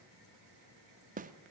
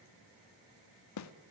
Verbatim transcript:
(no speech)